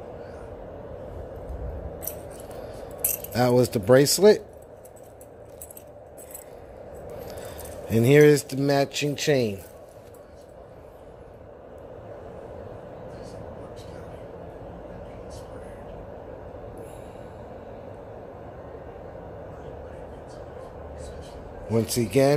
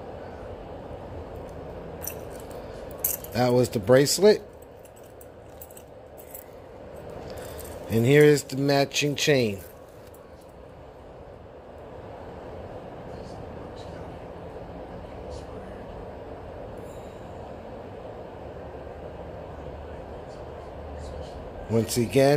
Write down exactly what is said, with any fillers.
That was the bracelet. And here is the matching chain. Once again,